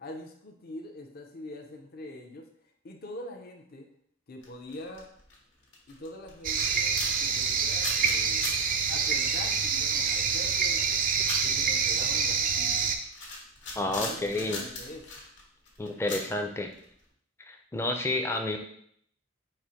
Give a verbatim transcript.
a discutir estas ideas entre ellos y toda la gente que podía y toda la gente que podía eh, acercar, digamos, a esta idea que se consideraban las. Ah, ok. Interesante. No, sí, a mí